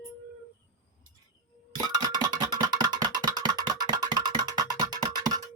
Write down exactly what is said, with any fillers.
(no speech)